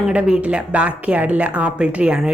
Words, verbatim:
ഞങ്ങളുടെ വീട്ടിലെ back യാർഡിലെ apple tree ആണ്.